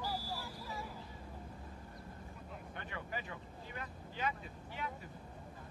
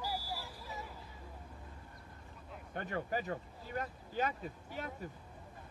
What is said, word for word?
Pedro, Pedro, he, he active, he active.